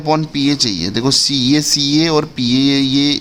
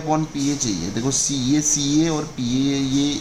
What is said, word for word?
Upon P A चाहिए। देखो सी ए सी ए और पी ए ये